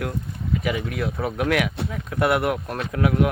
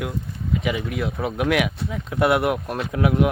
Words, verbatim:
અત્યારે વિડીયો થોડો ગમે લાઈક કરતા હતા તો કોમેન્ટ કરી નાખજો।